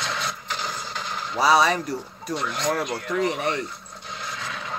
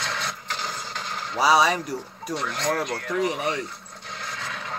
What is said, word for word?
Wow, I am do doing horrible. Three and eight.